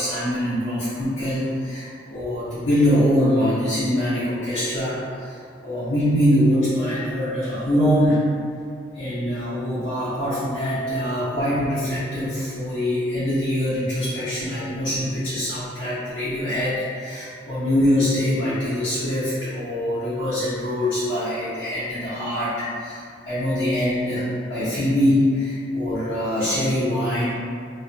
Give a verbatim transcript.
Simon and Garfunkel, or to build our own uh, cinematic orchestra, or Meet Me in the Woods by Edward uh, Huron. And uh, over, apart from that, uh, quite reflective for the end of the year introspection, like Motion Picture Soundtrack, The Radiohead, or New Year's Day by Taylor Swift, or Rivers and Roads by The Head and the Heart, I Know the End by Phoebe, or uh, Share Your Wine